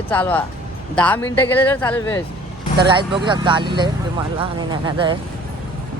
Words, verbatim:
चालवा, दहा मिनिटं गेले तर चालेल वेळ. तर गाईत बघू शकता आलेले विमानला आणि नैनाद आहे